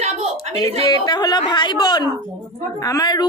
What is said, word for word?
এই যে এটা হলো ভাই বোন আমার